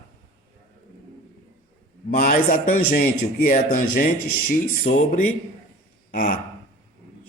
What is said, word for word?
mais a tangente. O que é a tangente? X sobre A.